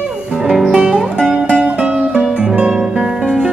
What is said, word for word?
(no speech)